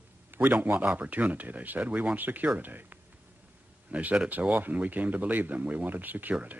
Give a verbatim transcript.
We don't want opportunity, they said. We want security. And they said it so often we came to believe them. We wanted security.